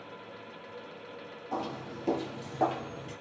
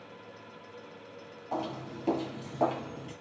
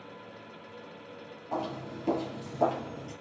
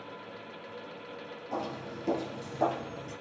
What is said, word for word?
(no speech)